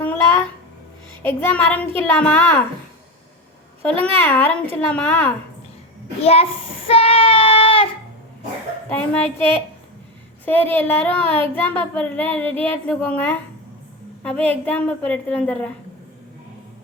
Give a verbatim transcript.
சொல்லுங்களா? எக்ஸாம் ஆரம்பிச்சிடலாமா? சொல்லுங்கள், ஆரம்பிச்சிடலாமா? Yes sir. Time ஆயிடுச்சு. சரி, எல்லோரும் எக்ஸாம் பேப்பர் ரெடியாக எடுத்துக்கோங்க. நான் போய் எக்ஸாம் பேப்பர் எடுத்துகிட்டு வந்துடுறேன்.